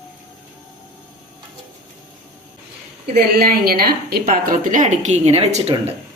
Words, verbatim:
ഇതെല്ലാം ഇങ്ങനെ ഈ പാത്രത്തിൽ അടുക്കി ഇങ്ങനെ വെച്ചിട്ടുണ്ട്.